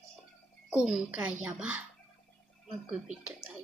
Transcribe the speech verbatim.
Cùng cả nhà ba. Mời quý vị trở lại.